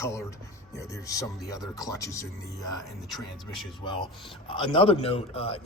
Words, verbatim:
colored. You know, there's some of the other clutches in the uh, in the transmission as well. Another note, uh,